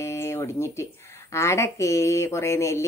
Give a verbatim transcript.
ഒടിഞ്ഞിട്ട് ആടെ കേറി കുറെ നെല്ല്